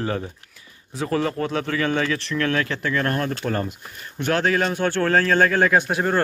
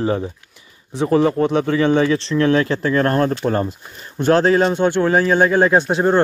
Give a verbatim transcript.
Bizni qo'llab-quvvatlab turganlarga, tushunganlarga kattaga rahmat deb qolamiz. Uzoqdagilar misol uchun o'ylanganlarga lakasini tashlab beraveradi.